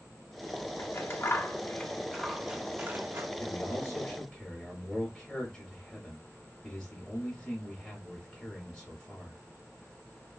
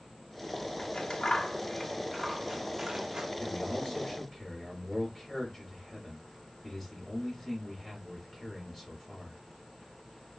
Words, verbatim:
We also shall carry our moral character to heaven. It is the only thing we have worth carrying so far.